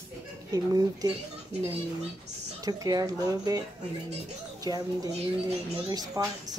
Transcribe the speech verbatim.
He moved it, and then he took it out a little bit, and then jammed it into another spot.